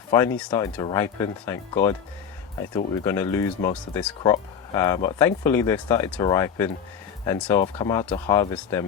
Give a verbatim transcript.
Finally starting to ripen, thank God. I thought we were going to lose most of this crop, uh, but thankfully they started to ripen, and so I've come out to harvest them.